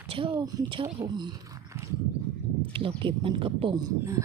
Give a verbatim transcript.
ชะอมชะอมเราเก็บมันกระป๋องนะ